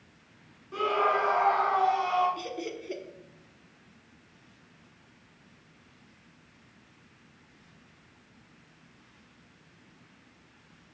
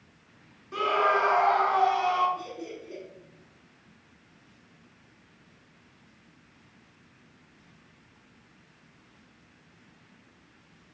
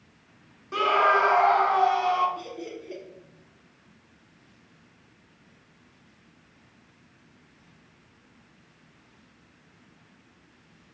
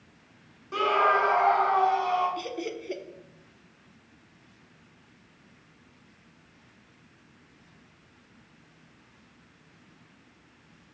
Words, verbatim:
(no speech)